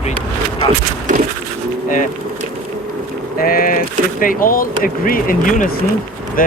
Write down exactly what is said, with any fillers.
Uh, and if they all agree in unison,